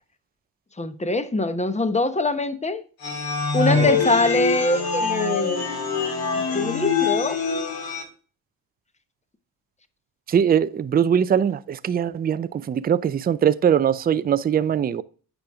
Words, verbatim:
¿Son tres? No, ¿no son dos solamente? Una donde sale eh, Bruce Willis, creo. Sí, eh, Bruce Willis sale en la es que ya ya me confundí, creo que sí son tres, pero no soy no se llaman igual.